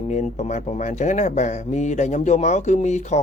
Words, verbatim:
miềnประมาณประมาณจังนะบ่ามีได้ยำโยเมาคือมีคอ